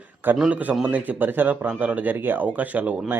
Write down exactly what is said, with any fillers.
కర్నూలుకు సంబంధించి పరిసర ప్రాంతాలలో జరిగే అవకాశాలు ఉన్నాయి.